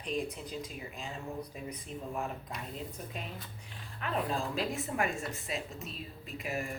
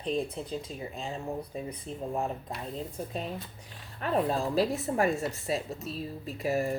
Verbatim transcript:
pay attention to your animals. They receive a lot of guidance, okay? I don't know. Maybe somebody's upset with you because